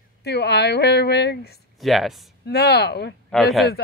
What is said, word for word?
Do I wear wigs? Yes. No. Okay. This is